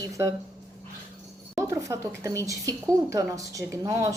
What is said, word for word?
Outro fator que também dificulta o nosso diagnóstico